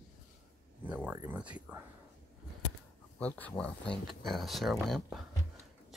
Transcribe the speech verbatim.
that we're working with here. Folks, I want to thank uh, Sarah Lamp,